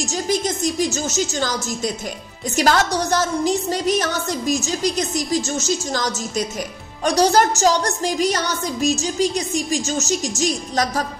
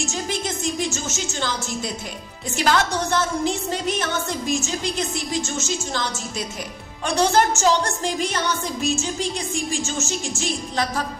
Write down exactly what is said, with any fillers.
BJP के CP Joshi चुनाव जीते थे। इसके बाद दो हज़ार उन्नीस में भी यहां से बीजेपी के सीपी जोशी चुनाव जीते थे और दो हज़ार चौबीस में भी यहां से बीजेपी के सीपी जोशी की जीत लगभग